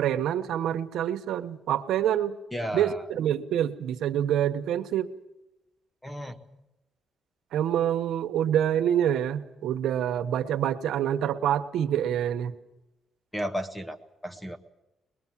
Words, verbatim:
Brennan sama Richarlison. Pape kan ya. Dia center midfield, bisa juga defensif. Hmm. Emang udah ininya ya, udah baca-bacaan antar pelatih kayaknya ini. Ya pastilah, pasti Bang.